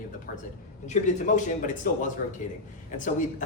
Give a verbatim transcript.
of the parts that contributed to motion, but it still was rotating. And so we